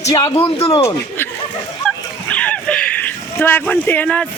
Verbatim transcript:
আগুন তুলুন তো এখন ট্রেন